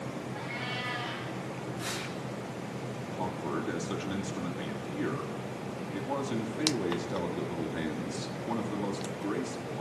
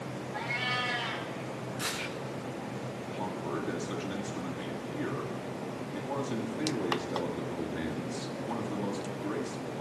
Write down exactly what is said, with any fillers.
Awkward as such an instrument may appear, it was in Feiwei's delicate little hands one of the most graceful